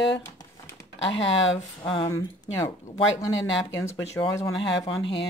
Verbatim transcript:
I have, um, you know, white linen napkins, which you always want to have on hand.